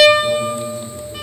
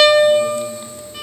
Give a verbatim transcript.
(no speech)